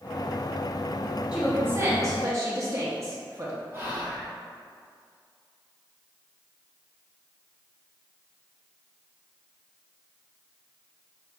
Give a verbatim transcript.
She will consent, but she disdains. Foot.